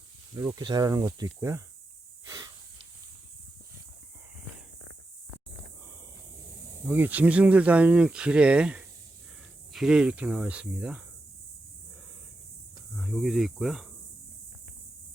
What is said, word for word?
이렇게 자라는 것도 있고요. 여기 짐승들 다니는 길에 길에 이렇게 나와 있습니다. 아, 여기도 있고요.